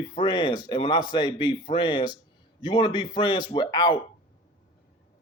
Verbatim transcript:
friends. And when I say be friends, you want to be friends without